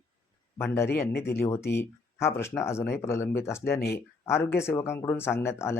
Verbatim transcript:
भंडारी यांनी दिली होती. हा प्रश्न अजूनही प्रलंबित असल्याने आरोग्य सेवकांकडून सांगण्यात आल्याने